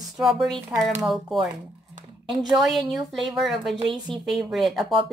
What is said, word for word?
Strawberry Caramel Corn. Enjoy a new flavor of a J C favorite, a popular